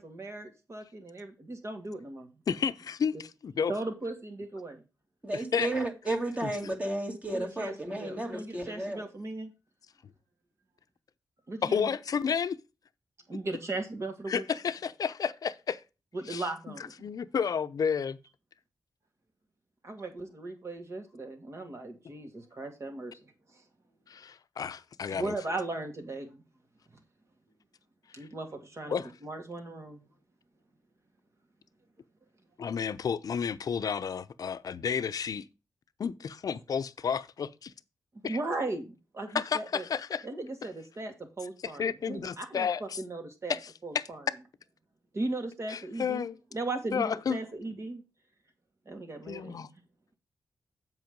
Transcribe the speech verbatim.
from marriage fucking and everything. Just don't do it no more. Just throw the pussy and dick away. They scared of everything, but they ain't scared of fucking. They ain't never scared of that. Belt for men? What, what for men? You get a chastity belt for the women with the lock on it. Oh man. I went to listen to replays yesterday, and I'm like, Jesus Christ, have mercy. Uh, I got what have I learned today? These motherfuckers trying what? to be the smartest one in the room. My man pulled. My man pulled out a a, a data sheet on postpartum. Right, like he said, that nigga said the stats of postpartum. I don't fucking know the stats of postpartum. Do you know the stats of E D? Now, why I said, do you know the stats of E D? That one got married.